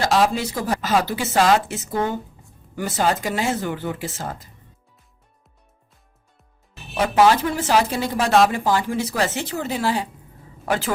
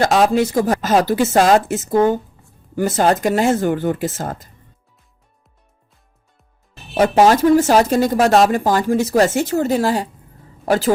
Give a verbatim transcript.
तो आपने इसको हाथों के साथ इसको मसाज करना है ज़ोर ज़ोर के साथ। और पाँच मिनट मसाज करने के बाद आपने पाँच मिनट इसको ऐसे ही छोड़ देना है और